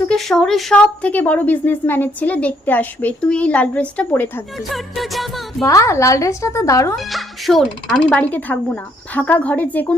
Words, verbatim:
তোকে শহরের সব থেকে বড় বিজনেসম্যানের ছেলে দেখতে আসবে, তুই এই লাল ড্রেসটা পরে থাকবি। বাহ, লাল ড্রেসটা তো দারুণ। শোন, আমি বাড়িতে থাকবো না, ফাঁকা ঘরে যে কোনো